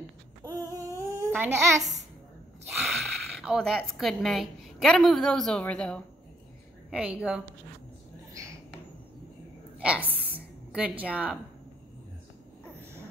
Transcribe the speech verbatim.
Find the S. Yeah. Oh, that's good, May. Gotta move those over, though. There you go. S. Good job.